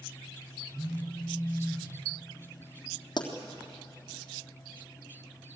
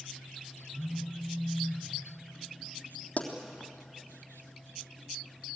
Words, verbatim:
(no speech)